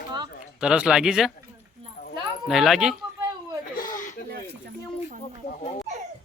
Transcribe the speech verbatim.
તરસ લાગી છે? નહીં લાગી?